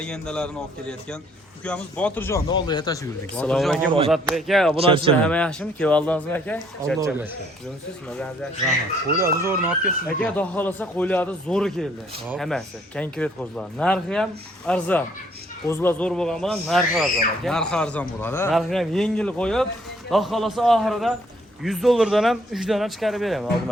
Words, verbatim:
Legendalarni olib kelayotgan ukamiz Botirjonni oldiga tashib yurdik. Assalomu alaykum Ozodbek aka. Obunachilar hamma yaxshimi? Kelib oldingizmi aka? Charchamaysiz. Yursiz, mazangiz yaxshi. Rahmat. Qo'ylarni zo'rini olib kelibsiz. Aka, xudo xolasa qo'ylarni zo'ri keldi. Hammasi konkret qo'zlar. Narxi ham arzon. Qo'zlar zo'r bo'lgan bilan narxi arzon aka. Narxi arzon bo'ladi. Narxi ham yengil qo'yib, xudo xolasa oxirida yuz dollardan ham uch dona chiqarib beraman.